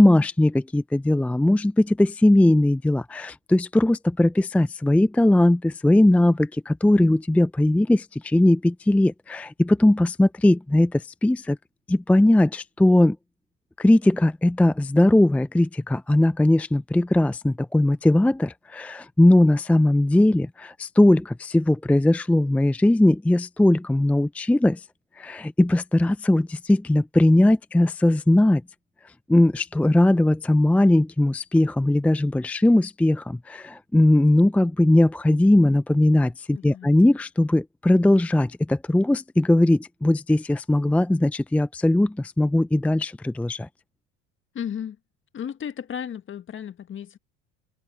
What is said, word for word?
домашние какие-то дела, может быть, это семейные дела. То есть просто прописать свои таланты, свои навыки, которые у тебя появились в течение пяти лет. И потом посмотреть на этот список и понять, что критика- это здоровая критика. Она, конечно, прекрасный такой мотиватор, но на самом деле столько всего произошло в моей жизни, и я столькому научилась, и постараться вот действительно принять и осознать, м, что радоваться маленьким успехам или даже большим успехам, м, ну, как бы необходимо напоминать себе о них, чтобы продолжать этот рост и говорить: "Вот здесь я смогла, значит, я абсолютно смогу и дальше продолжать". Мгм. Ну, ты это правильно п правильно подметил.